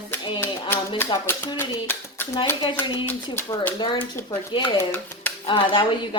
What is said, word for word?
a um, missed opportunity. So now you guys are needing to for, learn to forgive. Uh, that way you guys